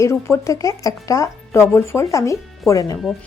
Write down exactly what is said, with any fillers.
এর উপর থেকে একটা ডবল ফোল্ড আমি করে নেব।